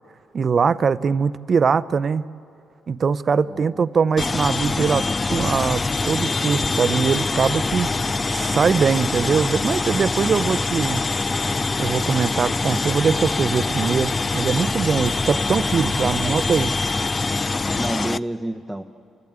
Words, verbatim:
E lá, cara, tem muito pirata, né? Então os caras tentam tomar esse navio pela a, todo custo, cara. E ele acaba que sai bem, entendeu? Mas depois eu vou te. Eu vou comentar com você, vou deixar você ver primeiro. Ele é muito bom, esse Capitão Phillips, anota aí. Não, beleza então.